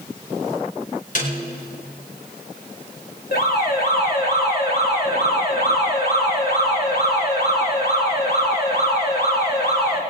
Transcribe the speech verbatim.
(no speech)